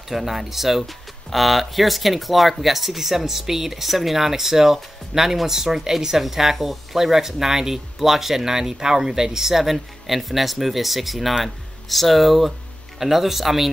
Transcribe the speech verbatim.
to a ninety. So uh, here's Kenny Clark. We got sixty-seven speed, seventy-nine excel, ninety-one strength, eighty-seven tackle, play recs at ninety, block shed ninety, power move eighty-seven, and finesse move is sixty-nine. So another, I mean,